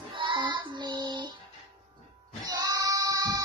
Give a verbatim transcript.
Help me.